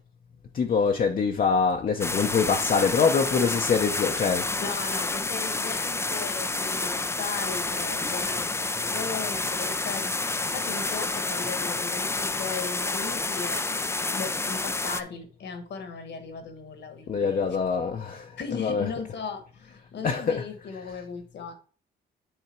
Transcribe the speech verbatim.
Tipo, cioè, devi fare, nel senso, non puoi passare proprio oppure se sei reso, cioè... E ancora non è arrivato nulla, quindi, non è arrivata... quindi non so, non so benissimo come funziona.